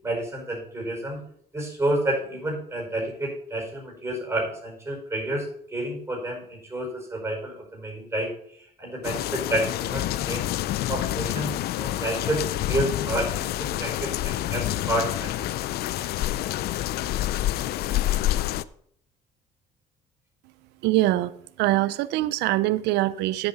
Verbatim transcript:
medicines, and tourism. This shows that even uh, delicate natural materials are essential treasures. Caring for them ensures the survival of the marine life and the benefit that humans gain from oceans. Natural materials are interconnected in every part. Yeah, I also think sand and clay are precious